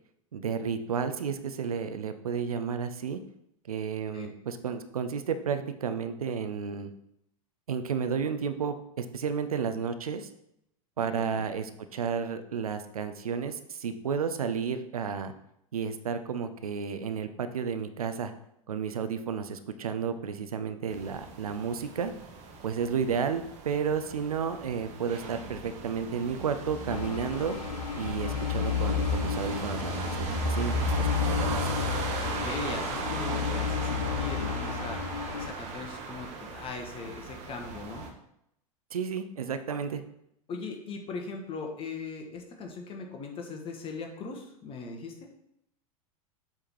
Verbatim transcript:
de ritual, si es que se le le puede llamar así, que, pues, cons consiste prácticamente en en que me doy un tiempo, especialmente en las noches, para escuchar las canciones. Si puedo salir, ah, y estar como que en el patio de mi casa con mis audífonos escuchando precisamente la la música, pues es lo ideal, pero si no, eh, puedo estar perfectamente en mi cuarto caminando y escuchando con con mis audífonos la música. Así me gusta escuchar la música. Okey, así es como te hace sentir, ¿no? Esa esa canción es como que te da ese ese cambio, ¿no? Sí, sí, exactamente. Oye, y por ejemplo, eh, esta canción que me comentas es de Celia Cruz, ¿me dijiste?